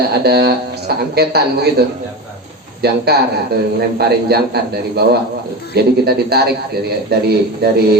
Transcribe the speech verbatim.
ada seangketan begitu, jangkar atau lemparin jangkar dari bawah, jadi kita ditarik dari dari dari